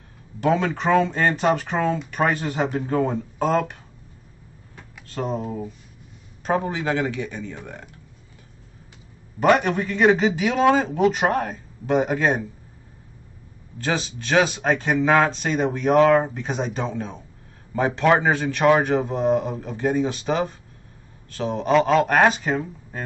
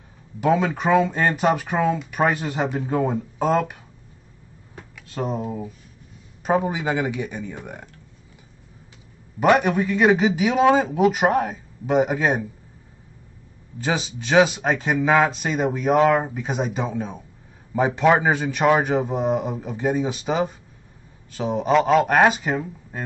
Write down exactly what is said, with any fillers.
Bowman Chrome and Topps Chrome prices have been going up. So, probably not going to get any of that. But if we can get a good deal on it, we'll try. But again, just, just I cannot say that we are because I don't know. My partner's in charge of, uh, of, of getting us stuff. So, I'll, I'll ask him. And